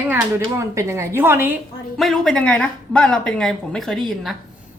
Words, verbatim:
ใช้งานดูดิว่ามันเป็นยังไงยี่ห้อนี้ไม่รู้เป็นยังไงนะบ้านเราเป็นยังไงผมไม่เคยได้ยินนะ